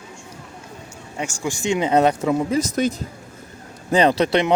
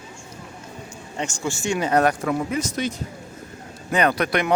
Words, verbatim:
Екскурсійний електромобіль стоїть. Ні, той, той